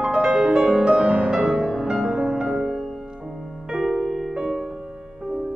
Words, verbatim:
(no speech)